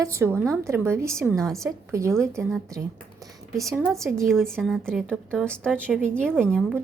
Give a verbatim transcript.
Для цього нам треба вісімнадцять поділити на три. вісімнадцять ділиться на три, тобто остача відділення буде